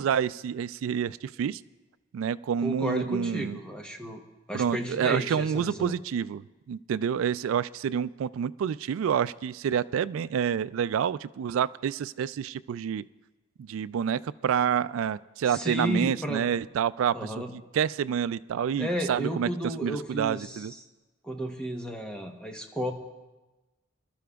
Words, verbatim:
usar esse, esse artifício, né? Como Concordo um, contigo, acho, acho pertinente. Eu acho que é um uso positivo, entendeu? Esse, eu acho que seria um ponto muito positivo, eu acho que seria até bem é, legal, tipo, usar esses, esses tipos de, de boneca para, uh, sei lá, Sim, treinamentos, pra... né, e tal, para a uhum. pessoa que quer ser mãe ali e tal, e é, sabe como é que tem os primeiros cuidados, fiz, entendeu? Quando eu fiz a, a escola,